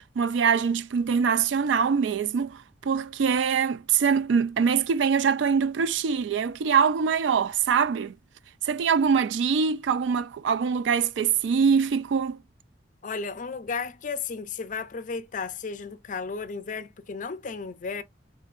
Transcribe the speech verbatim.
uma viagem tipo internacional mesmo, porque se- mês que vem eu já tô indo pro Chile. Eu queria algo maior, sabe? Você tem alguma dica, alguma, algum lugar específico? Olha, um lugar que assim, que você vai aproveitar, seja no calor, inverno, porque não tem inverno.